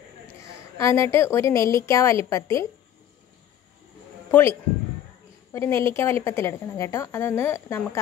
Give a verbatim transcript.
എന്നിട്ട് ഒരു നെല്ലിക്ക വലിപ്പത്തിൽ പുളി ഒരു നെല്ലിക്ക വലിപ്പത്തിൽ എടുക്കണം കേട്ടോ. അതൊന്ന് നമുക്ക്